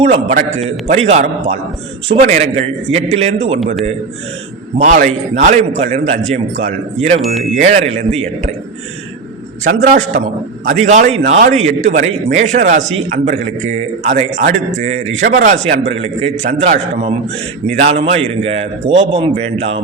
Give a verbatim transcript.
சூலம் வடக்கு, பரிகாரம் பால். சுப நேரங்கள் எட்டிலிருந்து ஒன்பது, மாலை நாலே முக்காலிலிருந்து அஞ்சே முக்கால், இரவு ஏழரையிலிருந்து எட்டரை. சந்திராஷ்டமம் அதிகாலை நாலு எட்டு வரை மேஷராசி அன்பர்களுக்கு. அதை அடுத்து ரிஷபராசி அன்பர்களுக்கு சந்திராஷ்டமம். நிதானமாக இருங்க, கோபம் வேண்டாம்.